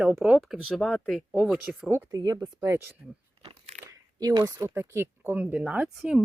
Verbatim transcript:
після обробки вживати овочі, фрукти є безпечним. І ось у такій комбінації